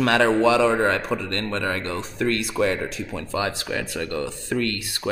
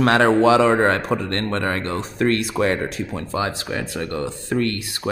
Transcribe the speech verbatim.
No matter what order I put it in, whether I go three squared or two point five squared, so I go three squared